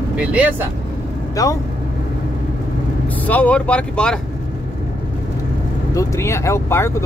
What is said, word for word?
Beleza? Então, só ouro, bora que bora. Doutrinha é o parco do